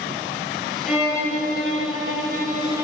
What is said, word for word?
(no speech)